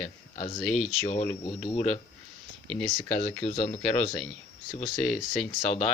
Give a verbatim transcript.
azeite, óleo, gordura, e nesse caso aqui usando querosene. Se você sente saudade